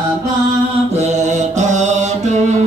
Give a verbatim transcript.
Ba